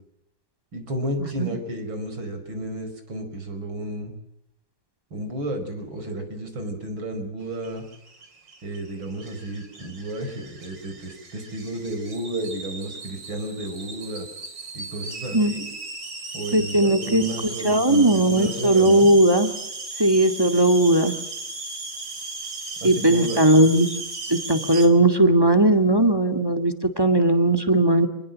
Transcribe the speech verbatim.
Y como en China, que digamos allá tienen es como que solo un, un Buda, yo, o será que ellos también tendrán Buda, eh, digamos así, Buda, de, de- de- testigos de Buda, y digamos cristianos de Buda y cosas Mm, así, o Pues es yo lo más que he una sola, escuchado también no es una sola, solo ¿no? Buda, sí, es solo Buda. Y Así pues como la están los, está con los musulmanes, ¿no? ¿No, no has visto también los musulmanes?